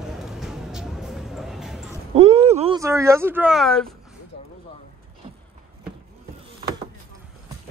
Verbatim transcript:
Ooh, loser, he has to drive.